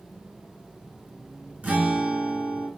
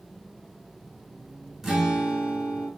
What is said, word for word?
(no speech)